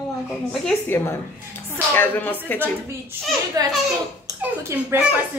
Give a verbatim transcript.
Look at here, man. So guys, we must this is going you. to be triggered cook, cooking breakfast.